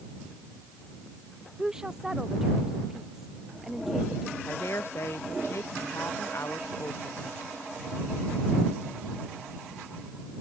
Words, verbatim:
Who shall settle the terms of peace? And in case of war, they are afraid it will take them half an hour to open them.